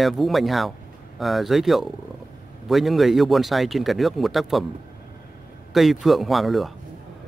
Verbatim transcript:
Vũ Mạnh Hào à, giới thiệu với những người yêu bonsai trên cả nước một tác phẩm cây phượng hoàng lửa.